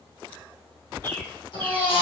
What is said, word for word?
(no speech)